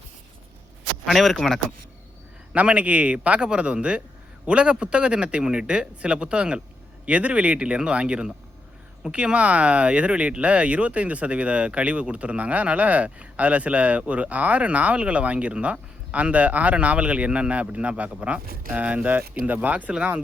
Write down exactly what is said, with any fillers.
அனைவருக்கும் வணக்கம். நம்ம இன்றைக்கி பார்க்க போகிறது வந்து உலக புத்தக தினத்தை முன்னிட்டு சில புத்தகங்கள் எதிர் வெளியீட்டிலேருந்து வாங்கியிருந்தோம். முக்கியமாக எதிர் வெளியீட்டில் இருபத்தைந்து சதவீத கழிவு கொடுத்துருந்தாங்க. அதனால் அதில் சில ஒரு ஆறு நாவல்களை வாங்கியிருந்தோம். அந்த ஆறு நாவல்கள் என்னென்ன அப்படின்னு தான் பார்க்க போகிறோம். இந்த இந்த பாக்ஸில் தான் வந்து